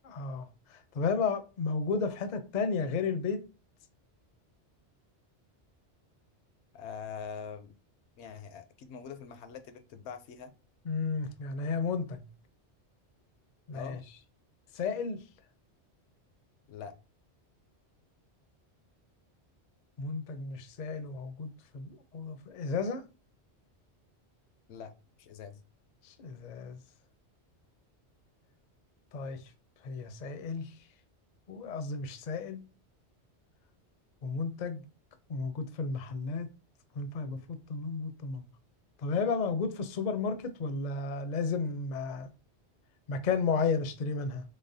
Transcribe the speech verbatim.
آه. طب هي م موجودة في حتت تانية غير البيت؟ آه يعني هي اكيد موجودة في المحلات اللي بتتباع فيها. إمم، يعني هي منتج. اه. ماشي. سائل؟ لا. منتج مش سائل وموجود في الأوضة، في إزازة؟ لا مش ازاز. مش إزاز. طيب، هي سائل، قصدي مش سائل، ومنتج، وموجود في المحلات، وينفع يبقى في أوضة النوم وأوضة المطبخ. طب هيبقى موجود في السوبر ماركت ولا لازم آه، مكان معين اشتري منها؟